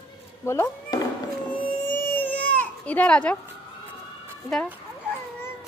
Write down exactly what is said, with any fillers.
बोलो, इधर आ जाओ, इधर